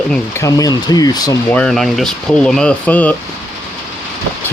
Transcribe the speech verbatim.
and come into somewhere, and I can just pull enough up